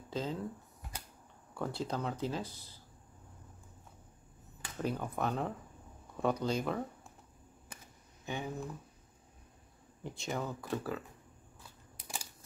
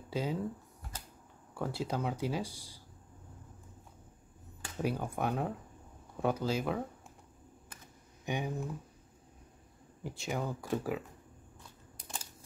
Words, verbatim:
Then Conchita Martinez, Ring of Honor, Rod Laver, and Michelle Kruger.